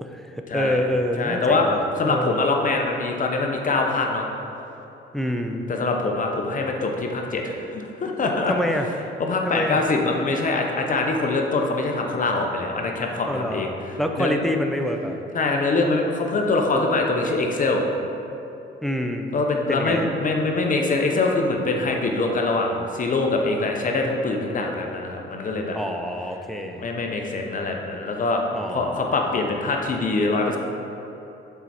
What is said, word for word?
เอใช่อเออใช่แต่ว่าน่าเจ๋งว่ะสำหรับผมอะล็อกแมนมันมีตอนนี้มันมีเก้าภาคเนาะอืมแต่สำหรับผมอะผมให้มันจบที่ภาคเจ็ด ทำไมอ่ะ เพราะภาคแปทำไมอ่ะดเก้าสิบมันไม่ใช่อาอาจารย์ที่คนเริ่มต้นเขาไม่ใช่ทำเขาลาออกไปแล้วอันนั้นแคปคอมเอาเหรอทำเองแล้วควอเนื้อลิตี้มันไม่เวิร์กอ่ะใช่เนื้อเรื่องมันเขาเพิ่มตัวละครขึ้นมาตัวหนึงชื่อ Excel อืมก็เป็นแล้วไม่ยังไงไม่ไม่ไม่ make sense Excel คือเหมือนเป็นไฮบริดรวมกันระหว่างซีโร่กับเอกแหละใช้ได้ทั้งปืนทั้งดาบแบบนั้นนะครับมันก็เลยแบบอ๋อโอเคไม่ไม่ make sense อะไรแบบนั้นแล้วก็อ๋อพอเขาปรับเปลี่ยนเป็นภาพทีดีร้อย